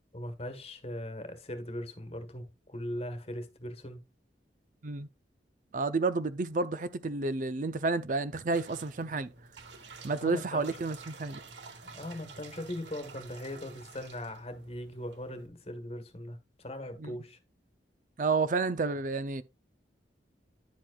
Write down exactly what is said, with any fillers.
وما فيهاش سيرد بيرسون، برضو كلها فيرست بيرسون. امم. اه دي برضو بتضيف برضو حته اللي, اللي انت فعلا تبقى انت خايف اصلا مش فاهم حاجه، ما اه ما تلف انت حواليك كده مش فاهم حاجه. اه ما انت مش هتيجي تقف جنب حيطة وتستنى حد يجي، وحوار السيرد بيرسون ده بصراحة ما مم. بحبوش. اه هو فعلا انت يعني